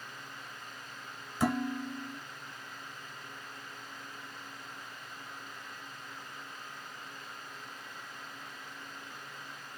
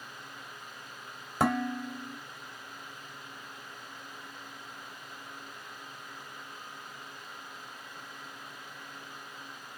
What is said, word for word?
(no speech)